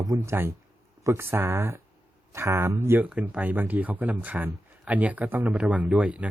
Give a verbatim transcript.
วุ่นใจปรึกษาถามเยอะเกินไปบางทีเขาก็รำคาญอันเนี้ยก็ต้องระมัดระวังด้วยนะ